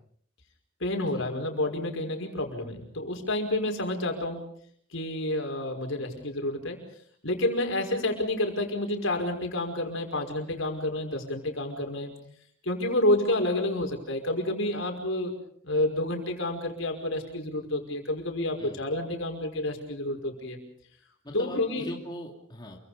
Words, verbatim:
Pen हो रहा है मतलब बॉडी में कहीं न कहीं प्रॉब्लम है। तो उस टाइम पे मैं समझ जाता हूँ कि अ, मुझे रेस्ट की ज़रूरत है। लेकिन मैं ऐसे सेट नहीं करता कि मुझे चार घंटे काम करना है, पाँच घंटे काम करना है, दस घंटे काम करना है, क्योंकि वो रोज़ का अलग-अलग हो सकता है। कभी-कभी आप अ, दो घंटे काम करके आपको रेस्ट की ज़रूरत होती है, कभी-कभी आपको चार घंटे काम करके रेस्ट की ज़रूरत होती है। तो मतलब आप क्योंकि चीज़ों को हाँ।